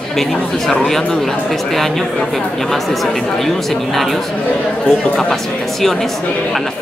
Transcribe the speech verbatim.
Venimos desarrollando durante este año, creo que ya más de setenta y uno seminarios o, o capacitaciones a la